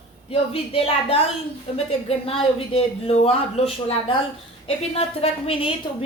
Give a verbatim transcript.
Yo vide la dedans, yo mette grain nan, yo vide de l'eau, de l'eau chaude là-dedans et puis dans trente minutes